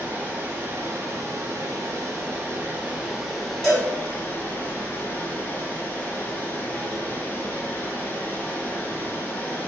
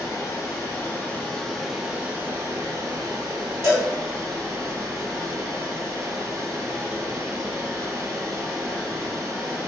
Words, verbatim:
(no speech)